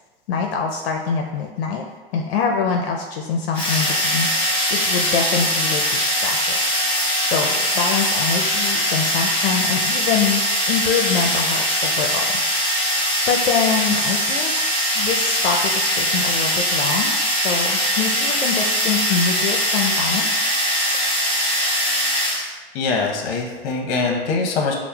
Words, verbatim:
Night owls starting at midnight and everyone else choosing something in between, it would definitely lead to traffic. So balance energy, consumption, and even improve mental health overall. But then I think this topic is taking a little bit long, so maybe we can just continue this sometime. Yes, I think, and thank you so much